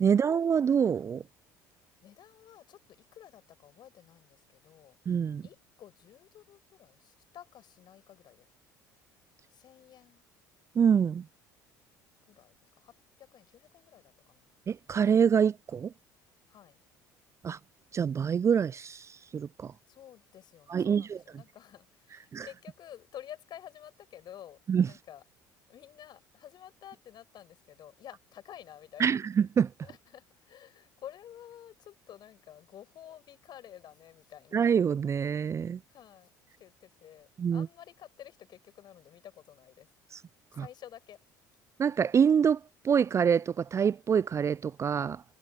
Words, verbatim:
値段はどう？値段はちょっといくらだったか覚えてないんですけど、うん。いっこじゅうドルぐらいしたかしないかぐらいです。せんえんうん。ぐらいですか？ はっぴゃく 円、きゅうひゃくえんぐらいだったかえ、カレーがいっこ？な。はい。あ、じゃあ倍ぐらいするか。そうですよね。倍そうなんですよ。以上だね。なんか結局取り扱い始まったけど、うん。なんかみんな始まったってなったんですけど、いや、高いなみたいな。これはちょっとなんかご褒美カレーだねみたいな、だよね。はい、って言ってて、あんうん。まり買ってる人結局なので見たことないです。そっか。最初だけ。なんかインドっぽいカレーとかタイっぽいカレーとか、